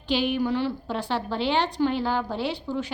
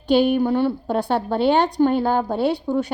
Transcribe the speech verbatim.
केळी म्हणून प्रसाद बऱ्याच महिला बरेच पुरुष